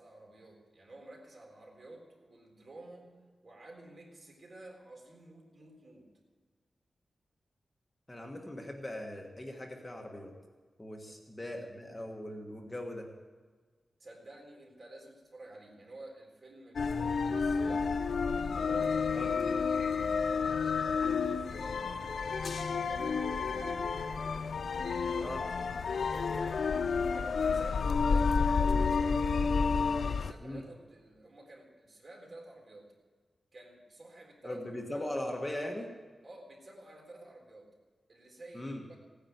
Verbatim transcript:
عربيات، يعني هو مركز على العربيات والدراما وعامل ميكس كده عظيم موت موت موت. انا عامه بحب اي حاجه فيها عربيات والسباق بقى والجو ده. صدقني انت لازم تتفرج عليه، يعني هو الفيلم هما كانوا السباق بتاعت عربيات، كان صاحب التلات بيتسابقوا على العربيه يعني. اه بيتسابقوا على ثلاث عربيات، اللي سايق